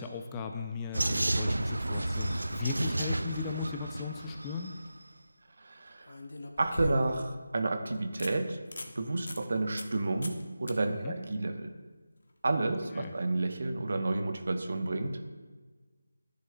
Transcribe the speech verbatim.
der Aufgaben mir in solchen Situationen wirklich helfen, wieder Motivation zu spüren? Achte nach einer Aktivität bewusst auf deine Stimmung oder dein Mhm. Energielevel. Alles, was Okay. ein Lächeln oder neue Motivation bringt,